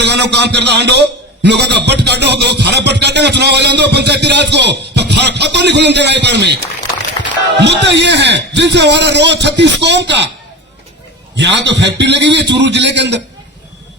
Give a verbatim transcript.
काम करता हांडो लोगों का पट काटो तो थारा पट काटेगा चुनाव आ जाओ पंचायती राज को तो थारा खाता नहीं खुलने देगा एक बार में। मुद्दे ये है जिनसे हमारा रोज छत्तीस कौम का यहाँ तो फैक्ट्री लगी हुई है चूरू जिले के अंदर,